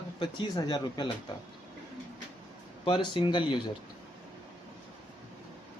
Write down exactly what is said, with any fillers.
पच्चीस हजार रुपया लगता पर सिंगल यूजर।